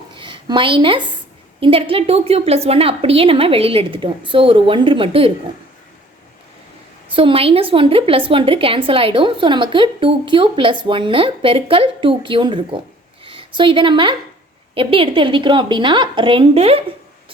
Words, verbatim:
Minus இந்த இடத்துல two cube plus ஒன்று அப்படியே நம்ம வெளியில் எடுத்துட்டோம். ஸோ ஒரு ஒன்று மட்டும் இருக்கும். ஸோ மைனஸ் ஒன்று ப்ளஸ் ஒன்று கேன்சல் ஆகிடும். ஸோ நமக்கு டூ கியூ ப்ளஸ் ஒன்று பெருக்கல் டூ கியூன்னு இருக்கும். ஸோ இதை நம்ம எப்படி எடுத்து எழுதிக்கிறோம் அப்படின்னா ரெண்டு